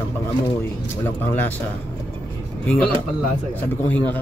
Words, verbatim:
Walang pang-amoy, walang pang-lasa. Hinga ka. Sabi kong hinga ka.